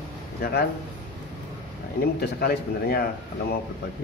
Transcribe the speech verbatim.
ya kan? Nah, ini mudah sekali sebenarnya kalau mau berbagi.